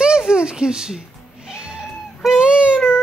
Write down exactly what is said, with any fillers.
Τι θες κι εσύ?